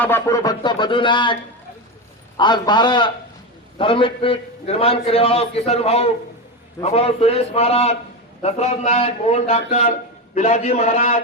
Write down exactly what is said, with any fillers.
બાપુનો ભક્ત બધુનાયક आज बारह धार्मिक पीठ निर्माण करे किशन भाऊ हमारा सुरेश महाराज दशरथ नायक मोहन डॉक्टर बिलाजी महाराज